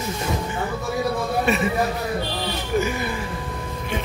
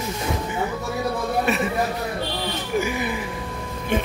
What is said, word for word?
Aku tuh kita mau